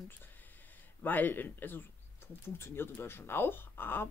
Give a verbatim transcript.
weil, also funktioniert in Deutschland auch, aber